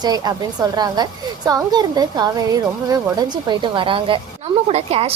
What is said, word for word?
அப்படின்னு சொல்கிறாங்க. ஸோ அங்கேருந்து காவேரி ரொம்பவே உடஞ்சி போயிட்டு வராங்க. நம்ம கூட கேஷ்